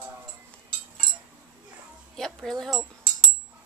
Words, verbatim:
Yep, really hope.